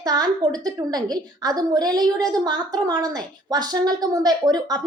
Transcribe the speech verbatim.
താൻ കൊടുത്തിട്ടുണ്ടെങ്കിൽ അത് മുരളിയുടേത് മാത്രമാണെന്ന് വർഷങ്ങൾക്ക് മുമ്പേ ഒരു